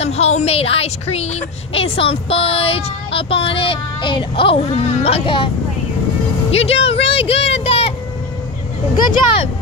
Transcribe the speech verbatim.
some homemade ice cream and some fudge up on it. And oh my God. You're doing really good at that. Good job.